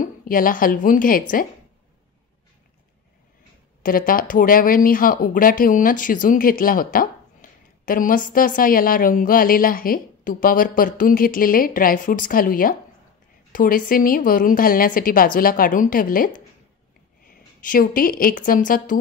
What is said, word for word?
याला हलवून घ्यायचं आहे. तर आता थोड्या वेळ मी हा उघडा ठेवूनच शिजून घेतला होता. तर मस्त असा याला रंग आलेला आहे. तुपावर परतून घेतलेले ड्रायफ्रूट्स घालूया. थोडेसे मी वरून घालण्यासाठी बाजूला काढून ठेवलेत. शेवटी एक चमचा तूप